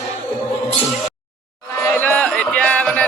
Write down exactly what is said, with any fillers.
এতিয়া মানে